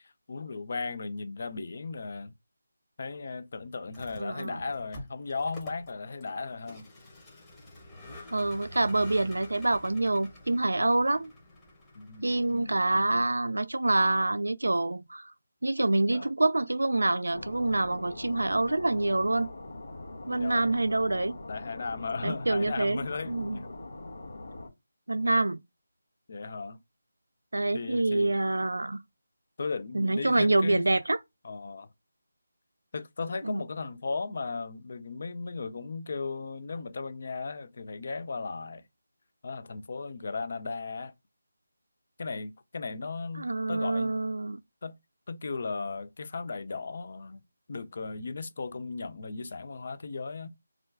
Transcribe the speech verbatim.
Uống rượu vang rồi nhìn ra biển rồi thấy uh, tưởng tượng thôi là đã thấy đã rồi, hóng gió hóng mát là đã thấy đã rồi ha. Ừ, với cả bờ biển này thấy bảo có nhiều chim hải âu lắm, chim cá, nói chung là như kiểu như kiểu mình đi Trung Quốc là cái vùng nào nhỉ, cái vùng nào mà có chim hải âu rất là nhiều luôn, Vân Nam hay đâu đấy, tại Hải Nam hả? Đấy, kiểu Hải như Nam thế. mới thấy nhiều. Vân Nam Vậy hả? đấy Thì thì thì à, tôi định nói đi chung là thêm nhiều cái biển đẹp lắm. ờ tôi, tôi thấy có một cái thành phố mà mấy mấy người cũng kêu nếu mà Tây Ban Nha á, thì phải ghé qua lại, đó là thành phố Granada á. cái này cái này nó nó gọi À, nó, nó kêu là cái pháo đài đỏ được ờ, UNESCO công nhận là di sản văn hóa thế giới á.